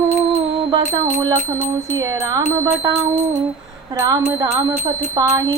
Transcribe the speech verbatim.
बसऊँ लखनऊ सिय राम बटाऊँ, राम धाम पथ पाहि